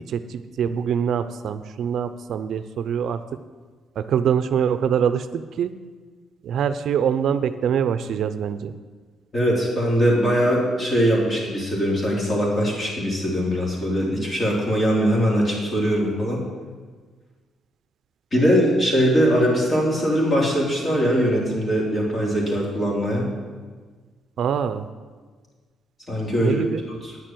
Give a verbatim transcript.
ChatGPT'ye bugün ne yapsam, şunu ne yapsam diye soruyor artık. Akıl danışmaya o kadar alıştık ki her şeyi ondan beklemeye başlayacağız bence. Evet, ben de bayağı şey yapmış gibi hissediyorum. Sanki salaklaşmış gibi hissediyorum biraz böyle. Hiçbir şey aklıma gelmiyor. Hemen açıp soruyorum falan. Bir de şeyde Arabistan'da sanırım başlamışlar ya yönetimde yapay zeka kullanmaya. Aa, Sanki ne öyle bir gibi? pilot.